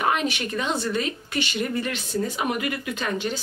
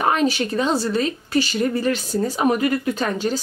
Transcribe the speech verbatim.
Aynı şekilde hazırlayıp pişirebilirsiniz. Ama düdüklü tencere